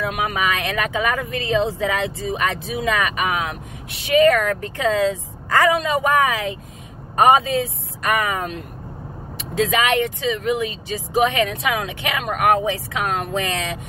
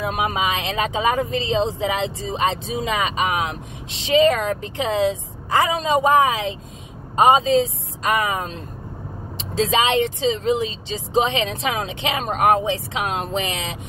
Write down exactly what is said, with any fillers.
on my mind. And like a lot of videos that I do, I do not um, share because I don't know why all this um, desire to really just go ahead and turn on the camera always come when